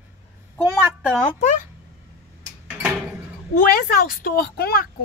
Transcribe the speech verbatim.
com a tampa, o exaustor com a